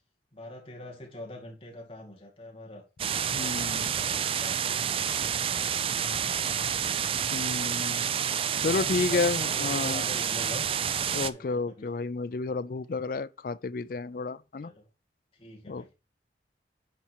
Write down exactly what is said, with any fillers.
बारह तेरह से चौदह घंटे का काम हो जाता है हमारा। हम्म, हम्म, चलो ठीक है। चलो हाँ। यार, एक मिनट, ओके वेट कर ओके लो। भाई, मुझे भी थोड़ा भूख लग रहा है, खाते पीते हैं थोड़ा, है ना। चलो ठीक है ओ, भाई।